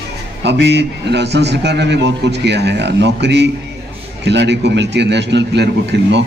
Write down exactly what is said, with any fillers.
अभी राजस्थान सरकार ने भी बहुत कुछ किया है। नौकरी खिलाड़ी को मिलती है, नेशनल प्लेयर को नौकरी